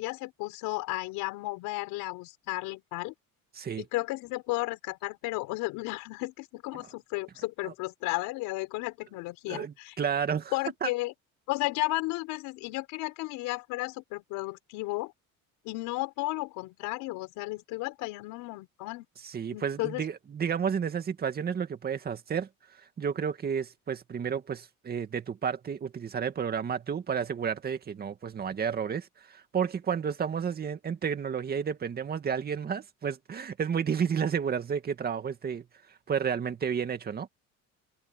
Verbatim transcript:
ella se puso ahí a moverle, a buscarle y tal, y Sí. creo que sí se pudo rescatar, pero, o sea, la verdad es que estoy como súper súper frustrada el día de hoy con la tecnología, Eh, claro. porque, o sea, ya van dos veces y yo quería que mi día fuera súper productivo y no, todo lo contrario, o sea, le estoy batallando un montón. Sí, pues Entonces, di- digamos en esas situaciones lo que puedes hacer, yo creo que es pues primero pues eh, de tu parte utilizar el programa tú para asegurarte de que no pues no haya errores, porque cuando estamos así en, en tecnología y dependemos de alguien más, pues es muy difícil asegurarse de que el trabajo esté pues realmente bien hecho, ¿no?